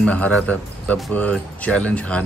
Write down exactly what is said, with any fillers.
में हारा था, सब चैलेंज हार